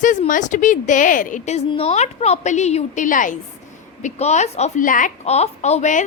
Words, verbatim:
must be there. It is not properly utilized because of lack of awareness.